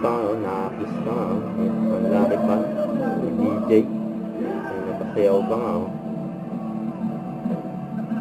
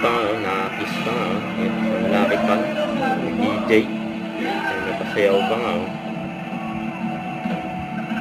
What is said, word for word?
nakis pa nga. Ang laki pa. D J. Napasayaw pa nga.